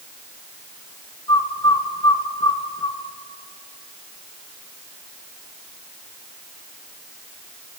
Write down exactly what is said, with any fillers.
(no speech)